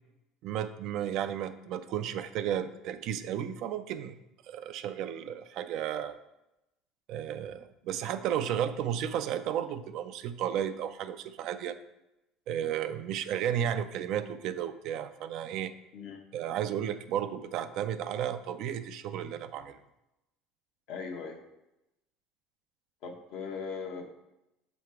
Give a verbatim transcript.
ما ت ما يعني ما ت ما تكونش محتاجة تركيز أوي، فممكن أشغّل حاجة آآ بس حتى لو شغّلت موسيقى ساعتها برضه بتبقى موسيقى light أو حاجة موسيقى هادية، آآ مش أغاني يعني وكلمات وكده وبتاع، فأنا إيه، إمم. آآ عايز أقول لك برضه بتعتمد على طبيعة الشغل اللي أنا باعمله. أيوه، أيوه. طب